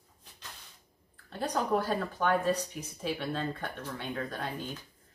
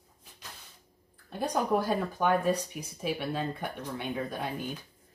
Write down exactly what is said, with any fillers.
I guess I'll go ahead and apply this piece of tape and then cut the remainder that I need.